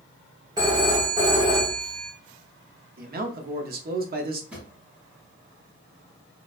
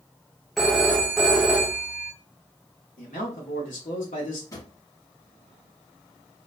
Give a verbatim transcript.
The amount of ore disclosed by this